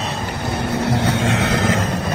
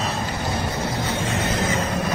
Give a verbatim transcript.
(no speech)